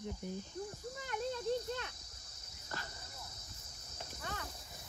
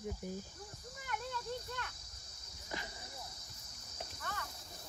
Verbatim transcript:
这杯。